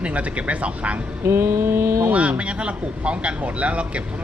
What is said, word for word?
หนึ่งเราจะเก็บได้สองครั้งเพราะว่าไม่งั้นถ้าเราปลูกพร้อมกันหมดแล้วเราเก็บ